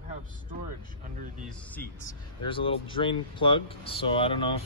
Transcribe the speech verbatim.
have storage under these seats. There's a little drain plug, so I don't know